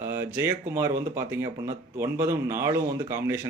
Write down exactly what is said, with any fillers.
ஜெயக்குமார் வந்து பார்த்தீங்க அப்படின்னா ஒன்பதும் நாலும் வந்து காம்பினேஷன்